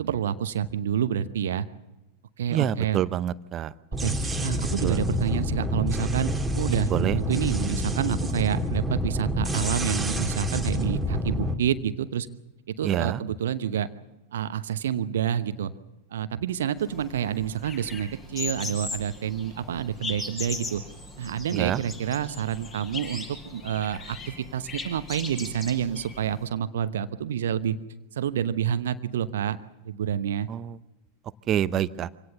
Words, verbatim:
Itu perlu aku siapin dulu berarti ya? Oke Iya oke. betul banget Kak. Oke, nah aku juga ada Betul. pertanyaan sih Kak, kalau misalkan aku udah Boleh. itu nih, misalkan aku kayak dapat wisata alam yang misalkan kayak di kaki bukit gitu, terus itu, eee, Iya. kebetulan juga, eee, aksesnya mudah gitu, eee, tapi di sana tuh cuman kayak ada misalkan ada sungai kecil, ada wa ada ten apa, ada kedai-kedai gitu. Nah ada nggak ya Iya. kira-kira saran kamu untuk, eee, aktivitasnya tuh ngapain ya di sana yang supaya aku sama keluarga aku tuh bisa lebih seru dan lebih hangat gitu loh Kak, liburannya? Oh, oke baik Kak.